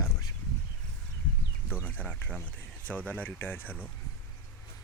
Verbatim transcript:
चार वर्ष दोन हजार अठरामध्ये चौदाला रिटायर झालो.